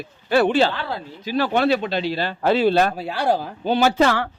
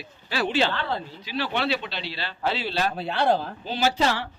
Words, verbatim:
ஏய் உடியா சின்ன குழந்தைய போட்டு அடிக்கிறேன் அறிவு இல்ல அவன் யார் அவன் உன் மச்சான்